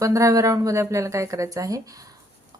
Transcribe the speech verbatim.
पंधराव्या राऊंडमध्ये आपल्याला काय करायचं आहे,